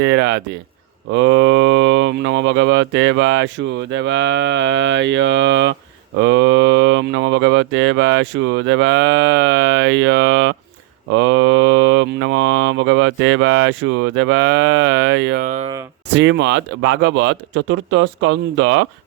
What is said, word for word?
রাধে। ওম নমো ভগবতে বাসুদেবায়। ওম নমো ভগবতে বাসুদেবায়। ওম নমো ভগবতে বাসুদেবায়। শ্রীমদ্ ভাগবত চতুর্থ স্কন্ধ